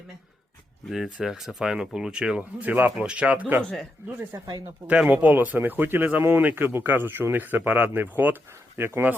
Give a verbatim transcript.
Дивіться, як все файно вийшло. Ціла площадка. Дуже, дуже все файно вийшло. Термополоси не хотіли замовники, бо кажуть, що у них це парадний вход. Як у нас